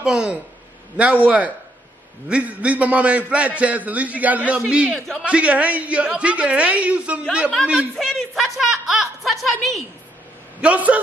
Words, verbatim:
on. Now what? At least, at least my mama ain't flat chest. At least she got enough meat. She can hang you. She can hang you some nip meat. Your mama titties touch her, uh, touch her knees. Your sister.